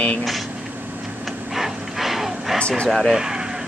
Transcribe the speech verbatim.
That seems about it.